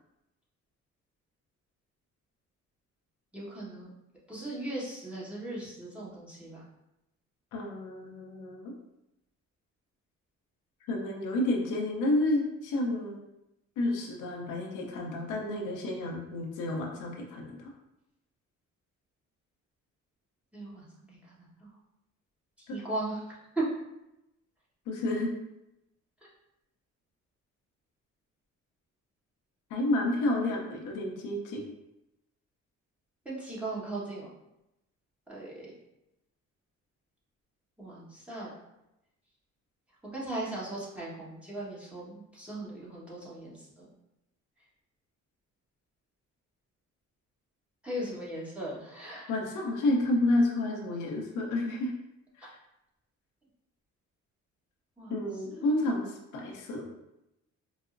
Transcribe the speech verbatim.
有可能不是月食还是日食这种东西吧？呃，可能有一点接近，但是像日食的话，你白天可以看到，但那个现象你只有晚上可以看得到。只有晚上可以看得到。极对，光，不是，还蛮漂亮的，有点接近。跟极光很靠近哦。哎，晚上，我刚才还想说彩虹，结果你说不是很有很多种颜色，它有什么颜色？晚上好像也看不太出来什么颜色。晚嗯，上通常是白色。